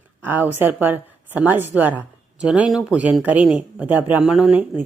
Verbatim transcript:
આ અવસર પર સમાજ દ્વારા જનોઈનું પૂજન કરીને બધા બ્રાહ્મણોને